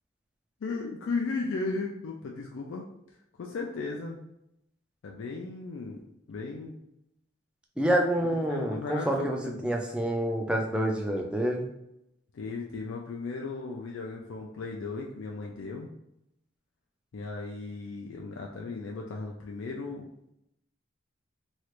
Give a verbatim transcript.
Opa, desculpa. Com certeza. É bem, bem, E é algum um melhor console que jogo. você tinha assim, P S dois, já teve? Teve, teve. Meu primeiro videogame foi um Play dois que minha mãe deu. E aí, eu até me lembro, eu tava no primeiro.